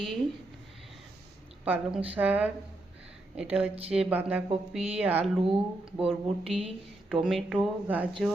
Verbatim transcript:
পালং শাক, এটা হচ্ছে বাঁধাকপি, আলু, বরবটি, টমেটো, গাজর।